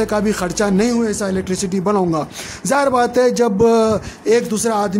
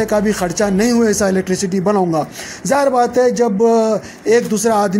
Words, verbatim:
का भी खर्चा नहीं हुए ऐसा इलेक्ट्रिसिटी बनाऊंगा। जाहिर बात है जब एक दूसरा आदमी